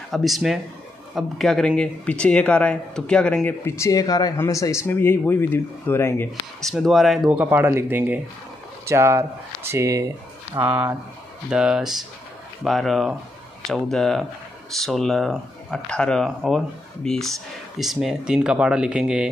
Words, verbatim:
अब इसमें अब क्या करेंगे, पीछे एक आ रहा है तो क्या करेंगे, पीछे एक आ रहा है हमेशा इसमें भी यही वही विधि दोहराएंगे। इसमें दो आ रहा है, दो का पहाड़ा लिख देंगे, चार, छः, आठ, दस, बारह, चौदह, सोलह, अट्ठारह और बीस। इसमें तीन का पहाड़ा लिखेंगे,